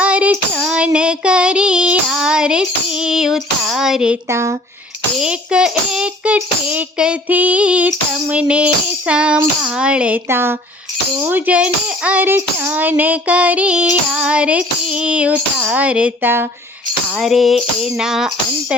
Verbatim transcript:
દર્શન કરી આરતી ઉતારતા એક એક ઠેકથી તમને સંભાળતા પૂજન અર્ચન કરી આરતી ઉતારતા હારે એના અંતર